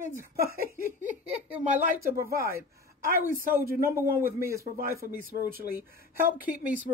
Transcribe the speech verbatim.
in my life to provide. I always told you, number one with me is provide for me spiritually. Help keep me spiritually.